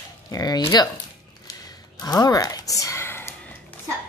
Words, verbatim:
There you go. All right. So,